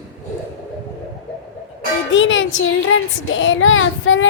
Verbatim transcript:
ఇది నేను చిల్డ్రన్స్ డేలో ఎఫ్ఎల్